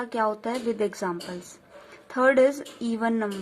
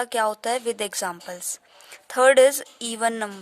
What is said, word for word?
क्या होता है? With examples. Third is even number.